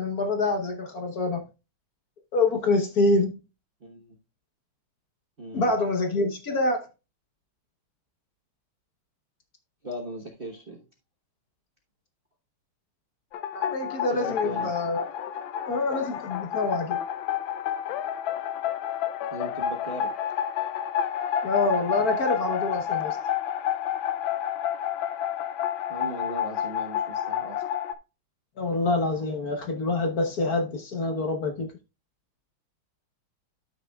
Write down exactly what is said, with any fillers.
المرة دي عاوز أذاكر خرسانة بكرة ستيل بعده ما ذاكرش كده يعني بعده ما ذاكرش يعني كده لازم يبقى اه لازم تبقى بتنوع كده لازم تبقى كارف اه والله أنا كارف على طول أصلا يا اسطى والله العظيم يعني مش مستاهل أصلا والله العظيم يا أخي الواحد بس يعدي السنة دي وربك يكرم